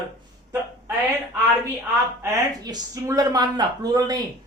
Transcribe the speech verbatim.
तो an army of ends, ये singular मानना, प्लूरल नहीं।